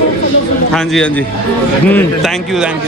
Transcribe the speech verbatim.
हाँ जी हाँ जी, thank you thank you.